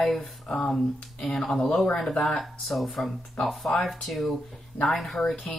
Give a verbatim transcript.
um, and on the lower end of that, so from about five to nine hurricanes